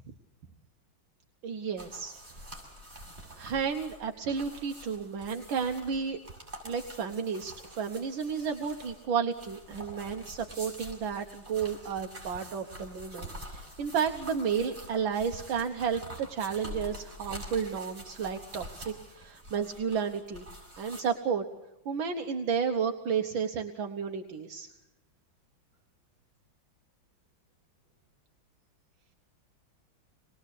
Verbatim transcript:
Yes. And absolutely true. Man can be like feminist. Feminism is about equality, and men supporting that goal are part of the movement. In fact, the male allies can help the challenges harmful norms like toxic masculinity and support women in their workplaces and communities.